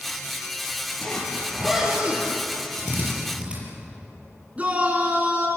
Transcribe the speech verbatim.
(no speech)